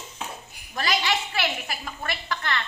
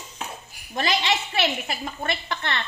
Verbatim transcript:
Walay ice cream, bisag makurek pa ka.